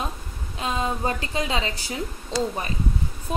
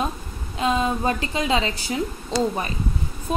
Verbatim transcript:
uh, vertical direction O Y.